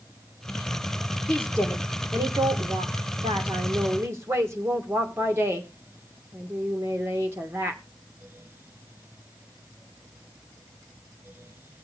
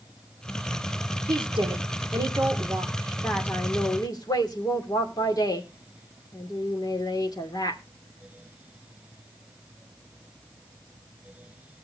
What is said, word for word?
He's dead, and he don't walk, that I know. Leastways, he won't walk by day, and you may lay to that.